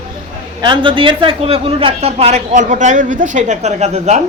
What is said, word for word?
এখন যদি এর চাই কমে কোনো ডাক্তার পারে অল্প টাইমের ভিতর সেই ডাক্তারের কাছে যান।